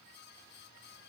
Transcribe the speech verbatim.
(no speech)